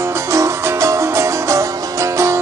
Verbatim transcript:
(no speech)